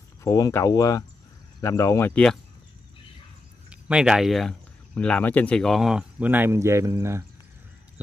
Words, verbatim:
phụ ông cậu làm đồ ngoài kia. Máy rày mình làm ở trên Sài Gòn, bữa nay mình về mình